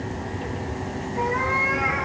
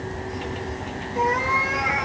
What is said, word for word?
(no speech)